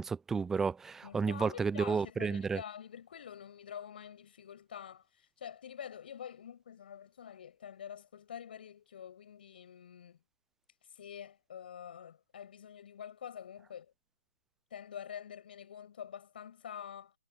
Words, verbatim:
So tu, però ogni No, a volta me che devo piace fare i prendere regali, per quello non mi trovo mai in difficoltà. Cioè, ti ripeto, io poi comunque sono una persona che tende ad ascoltare parecchio, quindi mh, se eh, hai bisogno di qualcosa, comunque tendo a rendermene conto abbastanza